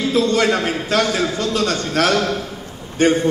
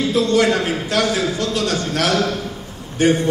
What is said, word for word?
gubernamental del Fondo Nacional del